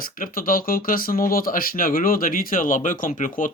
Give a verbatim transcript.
skripto dėl kol kas naudot aš negaliu daryti labai komplikuotų